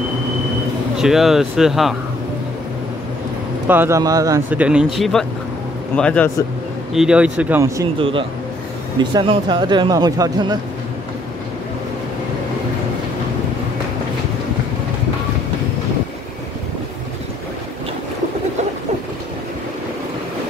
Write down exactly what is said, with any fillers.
九月二十四号，八站八站十点零七分，我们这是一六一次跟新竹的里山农场队马尾桥村的。